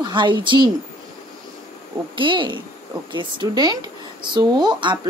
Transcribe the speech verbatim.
hygiene. Okay, okay student. So आप